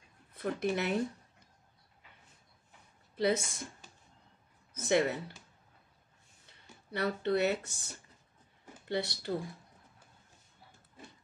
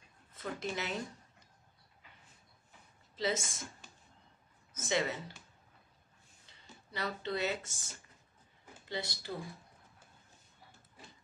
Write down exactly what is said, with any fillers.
forty-nine plus seven. Now two x plus two.